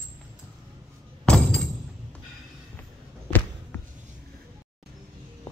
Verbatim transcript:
(no speech)